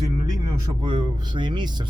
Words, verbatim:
лінію, щоб в своє місце.